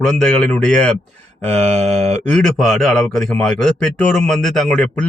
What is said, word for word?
குழந்தைகளினுடைய ஈடுபாடு அளவுக்கு அதிகமாக இருக்கிறது. பெற்றோரும் வந்து தங்களுடைய பிள்ளை